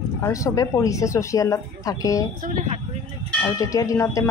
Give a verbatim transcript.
আৰু চবে পঢ়িছে ছ'চিয়েলত থাকে আৰু তেতিয়া দিনতে